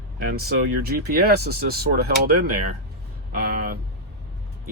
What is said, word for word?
And so your G P S is just sort of held in there. Uh,